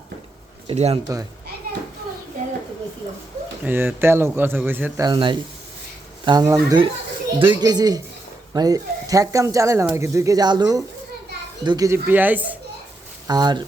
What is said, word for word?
এটি আনতে হয়। এই যে তেলও কথা কইছে, তেল নাই। তা আনলাম দুই দুই কেজি, মানে ঠেক কাম চালাইলাম আর কি। দুই কেজি আলু, দুই কেজি পেঁয়াজ আর